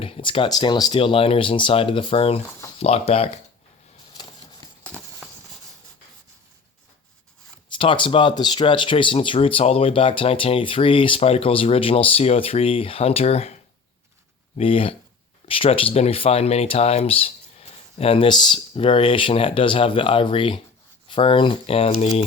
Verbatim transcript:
It's got stainless steel liners inside of the Fern lock back. It talks about the stretch tracing its roots all the way back to nineteen eighty-three, Spyderco's original C O three Hunter. The stretch has been refined many times, and this variation does have the ivory Fern and the